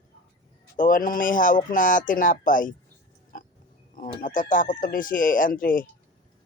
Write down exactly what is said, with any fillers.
So, anong may hawak na tinapay? Oh, natatakot tuloy si Andre.